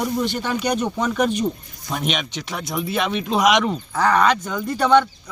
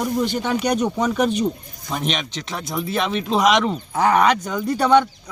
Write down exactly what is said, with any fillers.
સારું જોશે તાન કહેજો, ફોન કરજો. પણ યાર જેટલા જલ્દી આવે એટલું સારું. હા હા જલ્દી તમારે